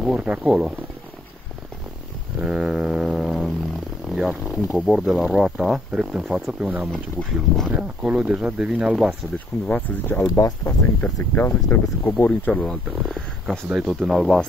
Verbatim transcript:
Vor pe acolo. Iar cum cobor de la roata, drept în față, pe unde am început filmarea, acolo deja devine albastră. Deci cumva se zice albastra, se intersectează și trebuie să cobori în cealaltă ca să dai tot în albastru.